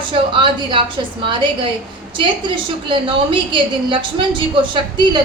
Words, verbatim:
आदि राक्षस मारे गए। चैत्र शुक्ल नवमी के दिन लक्ष्मण जी को शक्ति लगी।